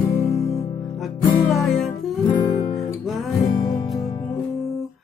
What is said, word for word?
Aku layak terbaik untukmu.